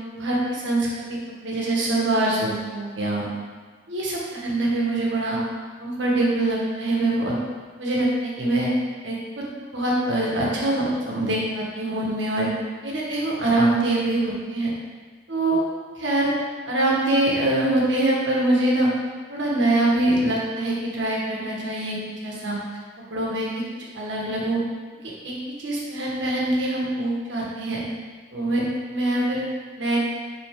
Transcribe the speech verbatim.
धार्मिक सांस्कृतिक कपड़े जैसे सलवार सूट हो गया, ये सब पहनने में मुझे बड़ा कंफर्टेबल लगता है। मैं बहुत मुझे लगता है कि मैं अ, खुद को बहुत अ, अच्छा सम देख पाती हूँ उनमें, और कहीं न कहीं वो आरामदेह भी होते हैं। तो ख़ैर आरामदेह अ, होते हैं, पर मुझे ना थोड़ा नया भी लगता है कि ट्राई करना चाहिए कुछ ऐसा कपड़ों में कि कुछ अलग-अलग हो। क्योंकि एक ही चीज़ पहन-पहन के हम ऊब जाते हैं, तो मैं मैं फिर नए